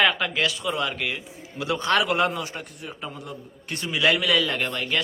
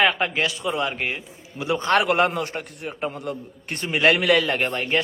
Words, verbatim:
একটা গ্যাস করো আর কি, মতলব খার গলার নষ্ট কিছু একটা, মতলব কিছু মিলাইল মিলাইল লাগে ভাই, গ্যাস